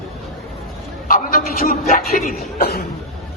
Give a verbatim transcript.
আমি তো কিছু দেখিনি।